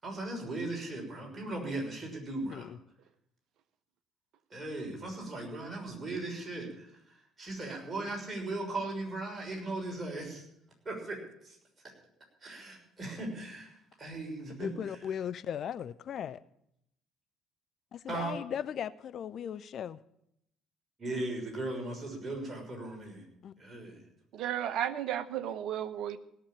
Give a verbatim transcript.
I was like, that's weird as shit, bro. People don't be having shit to do, bro. Mm-hmm. Hey, my sister's like, bro, that was weird as shit. She said, boy, I seen Will calling me, bro. I ignored his ass. Hey, they put on Will's show. I would have cried. I said, um, I ain't never got put on Will's show. Yeah, the girl in my sister's building trying to put her on there. Mm-hmm. Yeah. Girl, I done got put on Will Roy